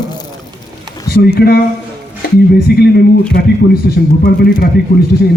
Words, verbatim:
so ఇక్కడ ఈ basically మేము traffic police station Bhupalpally traffic police station